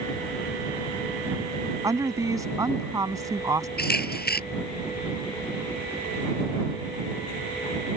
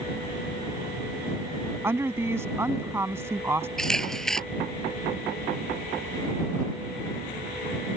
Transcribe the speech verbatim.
Under these unpromising auspices